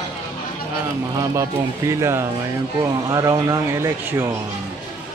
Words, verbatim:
Ah, mahaba pong pila. Ngayon po ang araw ng eleksyon.